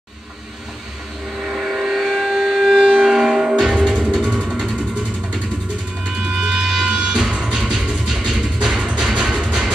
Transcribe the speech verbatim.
(no speech)